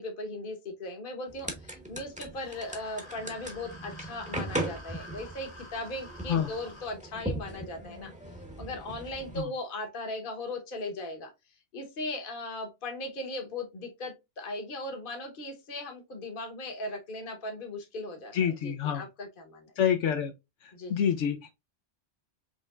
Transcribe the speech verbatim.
Paper Hindi सीख रहे हैं। मैं बोलती हूँ न्यूज़पेपर अ, पढ़ना भी बहुत अच्छा माना जाता है। वैसे ही किताबें के हाँ, दौर तो अच्छा ही माना जाता है ना, मगर ऑनलाइन तो हाँ। वो आता रहेगा और वो चले जाएगा। इससे अ, पढ़ने के लिए बहुत दिक्कत आएगी और मानो कि इससे हमको दिमाग में रख लेनापन भी मुश्किल हो जाता जी, है। जी, जी, जी, हाँ, आपका क्या मानना है? सही कह रहे हैं। जी। जी, जी।